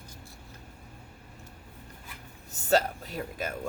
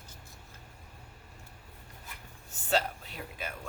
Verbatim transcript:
So, here we go.